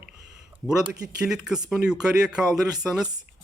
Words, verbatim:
Buradaki kilit kısmını yukarıya kaldırırsanız